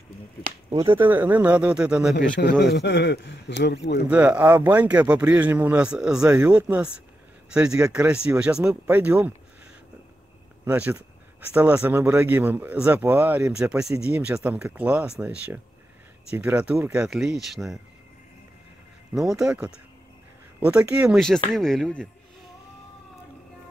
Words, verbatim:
Вот это не надо, вот это на печку. Жаркое. Да, а банька по-прежнему у нас зовет нас. Смотрите, как красиво. Сейчас мы пойдем. Значит, с Таласом Ибрагимом запаримся, посидим. Сейчас там как классно еще. Температурка отличная. Ну вот так вот. Вот такие мы счастливые люди.